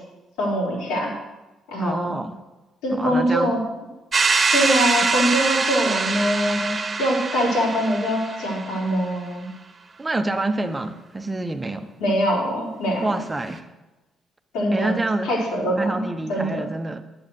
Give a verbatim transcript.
等我一下，然后哦，这好，那这样，工作，对啊，工作做完呢，要该加班的就要加班哦。那有加班费吗？还是也没有？没有，没有，哇塞，真哎，那这样太扯了还好你吧？离开了，真的。真的。